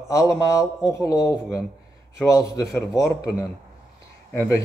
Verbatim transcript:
allemaal ongelovigen, zoals de verworpenen. En we